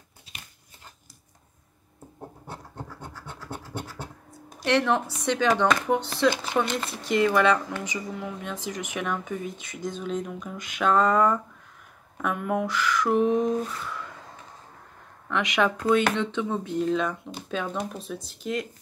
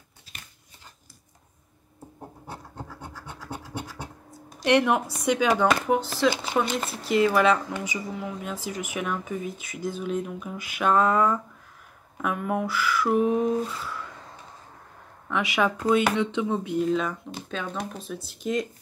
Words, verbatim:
Et non, c'est perdant pour ce premier ticket. Voilà, donc je vous montre bien si je suis allée un peu vite. Je suis désolée. Donc un chat, un manchot, un chapeau et une automobile. Donc perdant pour ce ticket.